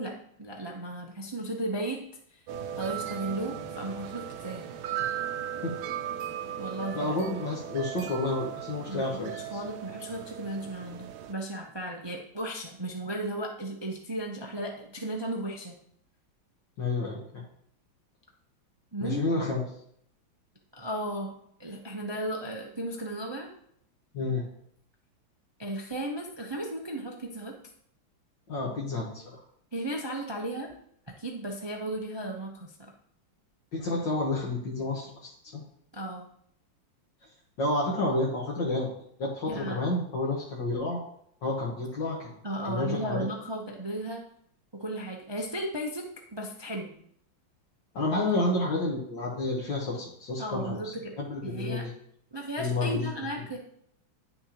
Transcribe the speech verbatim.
لا لا لا ما بحسش انه صدري بايت خلاص يستغلوه فقاموا حاطينه في كتاب والله. لا برضه بحس بالصوت والله بحس انه مش لايق خالص خالص. ما بحبش خالص تشيكن رانش من عنده، بشع فعلا يعني، وحشه مش مجرد هو التشيكن رانش احلى، لا التشيكن رانش عنده وحشه. ايوه ايوه ماشي. مين الخامس؟ اه احنا ده بريموس كان الرابع. امم الخامس الخامس ممكن نحط بيتزا هات. اه بيتزا هات هي في ناس علت عليها اكيد، بس هي برضه ليها رونقها الصراحه. بيتزا هات هو اللي دخل بيتزا مصر اصلا صح؟ اه لا هو على فكره هو جاي- هو فتره جايه جت فتره يا كمان هو نفسه كان بيقع، هو كان بيطلع كان اه كان اه بينشط ليها حلقات. رونقها وتقديرها وكل حاجه، هي ستيل بيزك بس حلو. انا بحب اللي عنده الحاجات العاديه اللي فيها صلصه صلصه اه فرنسا بالظبط بس، كده، بحب اللي هي البيبروني ما فيهاش اي نوع من انواع والمارجريتا. الك-